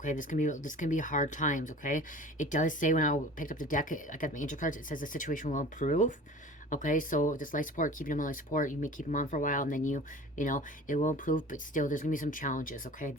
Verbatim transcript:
Okay, this can be this can be hard times, okay? It does say when I picked up the deck, I got my angel cards, it says the situation will improve. Okay, so this life support, keeping them on life support, you may keep them on for a while, and then you, you know, it will improve, but still, there's going to be some challenges, okay?